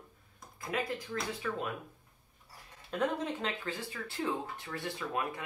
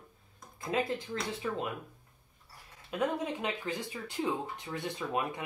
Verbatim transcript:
connect it to resistor one, and then I'm going to connect resistor two to resistor one, kind